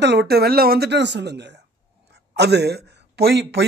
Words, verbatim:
விட்டு வெளில வந்துட்டேன்னு சொல்லுங்க. அது பொய் பொய்